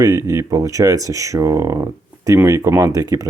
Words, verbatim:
І виходить, що ті мої команди, які працюють